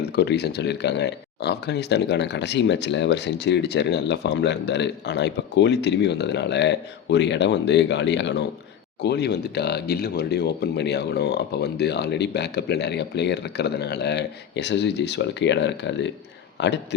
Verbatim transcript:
அதுக்கு ஒரு ரீசன் சொல்லியிருக்காங்க. ஆப்கானிஸ்தானுக்கான கடைசி மேட்ச்சில் அவர் செஞ்சுரி அடித்தார், நல்ல ஃபார்மில் இருந்தார். ஆனால் இப்போ கோலி திரும்பி வந்ததுனால ஒரு இடம் வந்து காலியாகணும். கோலி வந்துட்டால் கில்லு மறுபடியும் ஓப்பன் பண்ணி ஆகணும். அப்போ வந்து ஆல்ரெடி பேக்கப்பில் நிறையா பிளேயர் இருக்கிறதுனால எஸ்எஸ்வி ஜெய்ஸ்வாலுக்கு இடம் இருக்காது. அடுத்து